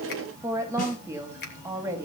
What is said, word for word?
For at Longfield, already.